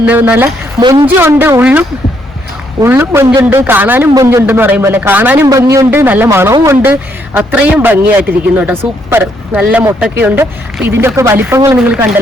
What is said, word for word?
നല്ല മൊഞ്ചുണ്ട്, ഉള്ളും ഉള്ളും മൊഞ്ചുണ്ട്, കാണാനും മൊഞ്ചുണ്ടെന്ന് പറയും പോലെ കാണാനും ഭംഗിയുണ്ട്, നല്ല മണവും ഉണ്ട്. അത്രയും ഭംഗിയായിട്ടിരിക്കുന്നു കേട്ടോ. സൂപ്പർ, നല്ല മുട്ടൊക്കെയുണ്ട്. അപ്പൊ ഇതിന്റെ ഒക്കെ വലിപ്പങ്ങൾ നിങ്ങൾ കണ്ടല്ലോ.